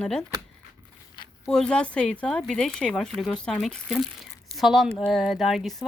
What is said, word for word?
Bunların bu özel sayıda bir de şey var, şöyle göstermek isterim. Salan e, dergisi var.